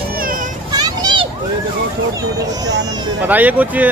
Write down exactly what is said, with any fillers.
तो ये देखो छोटे छोटे बच्चे आनंद ले रहे हैं। बताइए कुछ